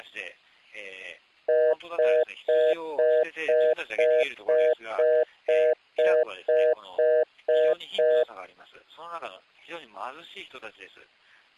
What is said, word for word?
して、えー、本当だったらですね、羊を捨てて自分たちだけ逃げるところですが、えー、イラクはですね、この非常に貧富の差があります。その中の非常に貧しい人たちです。